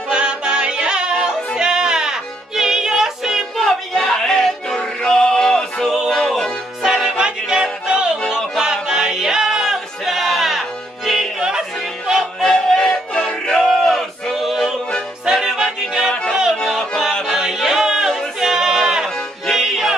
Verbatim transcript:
побоялся ее шиповья эту розу, сорвать готову побоялся ее шиповья эту розу, сорвать готову побоялся.